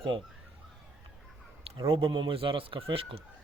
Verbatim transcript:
Робимо ми зараз кафешку.